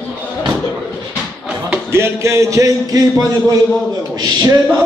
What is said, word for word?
Wielkie dzięki, panie wojewodo. Siema!